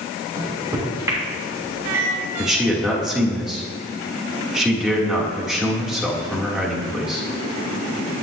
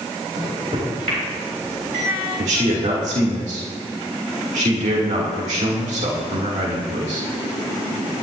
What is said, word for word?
And she had not seen this. She dared not have shown herself from her hiding place.